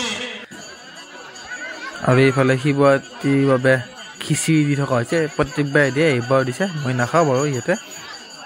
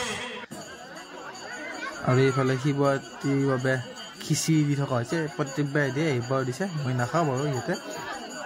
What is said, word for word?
আৰু এইফালে শিৱৰাত্ৰিৰ বাবে খিচিৰি দি থকা হৈছে প্ৰত্যেকবাৰে দিয়ে এইবাৰ দিছে মই নাখাওঁ বাৰু ইয়াতে